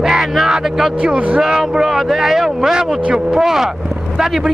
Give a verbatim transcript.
É nada que é o tiozão, brother. É eu mesmo, tio, porra. Tá de brincadeira.